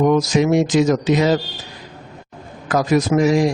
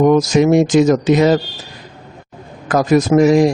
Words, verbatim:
वो सेम ही चीज़ होती है, काफ़ी उसमें